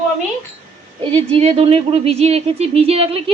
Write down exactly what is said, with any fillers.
আমি এই যে জিরে ধনে গুঁড়ো ভিজিয়ে রেখেছি, ভিজিয়ে রাখলে কি